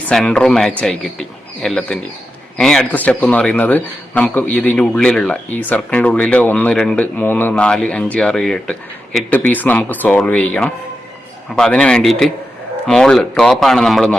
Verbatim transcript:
സെൻറ്ററും മാച്ചായി കിട്ടി എല്ലാത്തിൻ്റെയും. ഇനി അടുത്ത സ്റ്റെപ്പ് എന്ന് പറയുന്നത് നമുക്ക് ഇതിൻ്റെ ഉള്ളിലുള്ള ഈ സർക്കിളിൻ്റെ ഉള്ളിൽ ഒന്ന് രണ്ട് മൂന്ന് നാല് അഞ്ച് ആറ് ഏഴ് എട്ട് എട്ട് പീസ് നമുക്ക് സോൾവ് ചെയ്യണം. അപ്പോൾ അതിന് വേണ്ടിയിട്ട് മുകളിൽ ടോപ്പാണ് നമ്മൾ